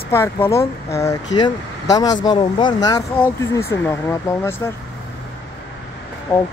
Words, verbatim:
Spark balon, keyin Damas balon bor. Narxi olti yuz ming so'mdan, hurmatli obunachilar.